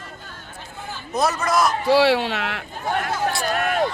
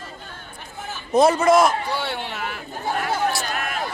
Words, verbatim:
Hole ಬಿಡು.